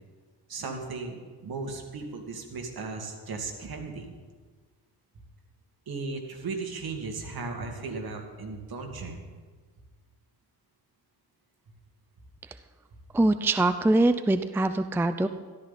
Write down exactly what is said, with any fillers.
something most people dismiss as just candy. It really changes how I feel about indulging. Oh, chocolate with avocado